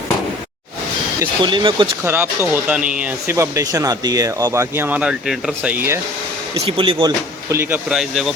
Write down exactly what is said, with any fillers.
इस पुली में कुछ ख़राब तो होता नहीं है, सिर्फ अपडेशन आती है और बाकी हमारा अल्टरनेटर सही है। इसकी पुली खोल, पुली का प्राइस देखो